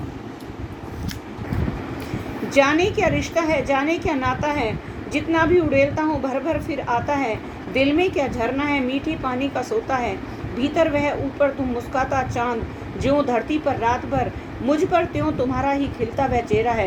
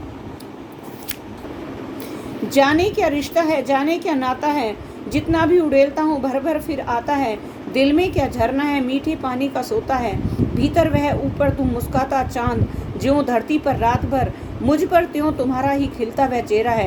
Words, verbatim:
जाने क्या रिश्ता है, जाने क्या नाता है, जितना भी उड़ेलता हूँ भर भर फिर आता है। दिल में क्या झरना है, मीठे पानी का सोता है। भीतर वह ऊपर तुम मुस्काता चांद, ज्यों धरती पर रात भर, मुझ पर त्यों तुम्हारा ही खिलता वह चेहरा है।